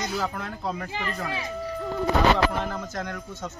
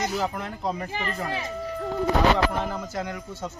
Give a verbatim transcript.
आपण मैंने कमेंट कर जन आप चैनल को सब्सक्राइब